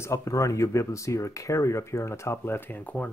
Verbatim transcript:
Up and running, you'll be able to see your carrier up here in the top left hand corner.